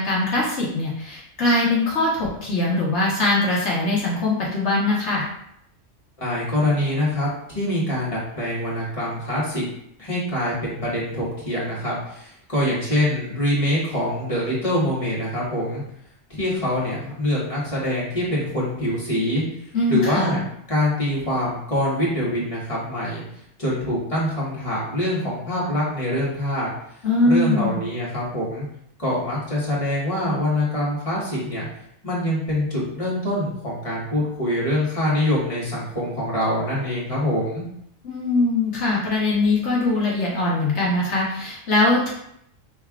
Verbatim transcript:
การคลาสสิกเนี่ยกลายเป็นข้อถกเถียงหรือว่าสร้างกระแสในสังคมปัจจุบันนะคะหลายกรณีนะครับที่มีการดัดแปลงวรรณกรรมคลาสสิกให้กลายเป็นประเด็นถกเถียงนะครับก็อย่างเช่นรีเมคของ The Little Mermaid นะครับผมที่เขาเนี่ยเลือกนักแสดงที่เป็นคนผิวสีหรือว่าการตีความกรวิทย์เดอะวินนะครับใหม่จนถูกตั้งคำถามเรื่องของภาพลักษณ์ในเรื่องทาสเรื่องเหล่านี้ครับผมก็มักจะแสดงว่าวรรณกรรมคลาสสิกเนี่ยมันยังเป็นจุดเริ่มต้นของการพูดคุยเรื่องค่านิยมในสังคมของเรานั่นเองครับผมอืมค่ะประเด็นนี้ก็ดูละเอียดอ่อนเหมือนกันนะคะแล้ว